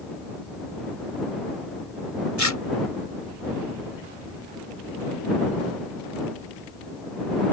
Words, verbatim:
(no speech)